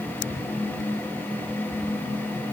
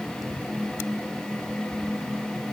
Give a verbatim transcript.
(no speech)